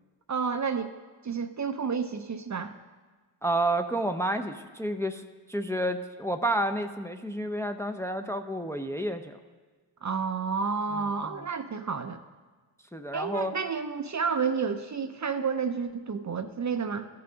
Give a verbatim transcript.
哦，那你就是跟父母一起去是吧？呃，跟我妈一起去。这个是就是我爸那次没去，是因为他当时还要照顾我爷爷这样。哦，嗯，那挺好的。是的。哎，然后那那你你去澳门，你有去看过那就是赌博之类的吗？